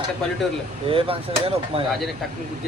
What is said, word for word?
పల్లెటూరులో ఏ ఫంక్షన్ కానీ ఉప్మా రాజానికి టక్కుని గుర్తు